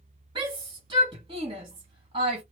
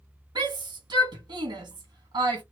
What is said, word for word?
Mister Penis, I